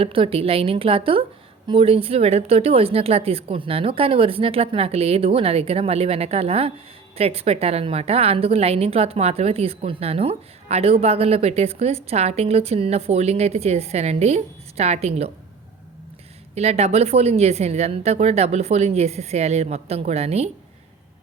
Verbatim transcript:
వెడల్పుతోటి lining cloth మూడు ఇంచులు వెడల్పుతోటి original cloth తీసుకుంటున్నాను. కానీ ఒరిజినల్ క్లాత్ నాకు లేదు నా దగ్గర, మళ్ళీ వెనకాల థ్రెడ్స్ పెట్టాలన్నమాట. అందుకు లైనింగ్ క్లాత్ మాత్రమే తీసుకుంటున్నాను. అడుగు భాగంలో పెట్టేసుకుని స్టార్టింగ్లో చిన్న ఫోల్డింగ్ అయితే చేసేసానండి. స్టార్టింగ్లో ఇలా డబుల్ ఫోల్డింగ్ చేసేయండి, ఇదంతా కూడా డబుల్ ఫోల్డింగ్ చేసేసేయాలి మొత్తం కూడా.